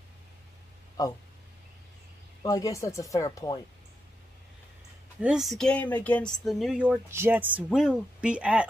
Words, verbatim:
Oh. Well, I guess that's a fair point. This game against the New York Jets will be at